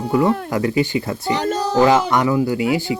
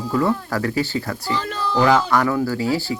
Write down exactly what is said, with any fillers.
গুলো তাদেরকে শেখাচ্ছি, ওরা আনন্দ নিয়ে শিখছে।